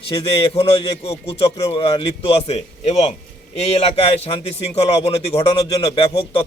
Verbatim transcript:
সে যে এখনও যে কুচক্রে লিপ্ত আছে এবং এই এলাকায় শান্তি শৃঙ্খলা অবনতি ঘটানোর জন্য ব্যাপক